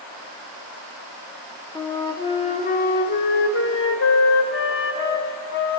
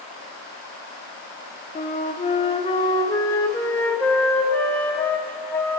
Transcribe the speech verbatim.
(no speech)